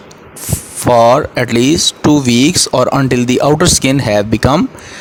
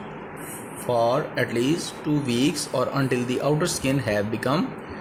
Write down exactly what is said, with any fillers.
for at least two weeks or until the outer skin have become